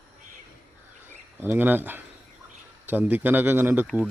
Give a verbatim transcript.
അതിങ്ങനെ ചന്തിക്കനൊക്കെ ഇങ്ങനെ ഉണ്ട് കൂടി